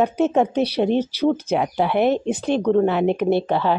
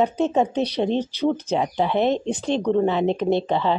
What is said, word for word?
करते करते शरीर छूट जाता है। इसलिए गुरु नानक ने कहा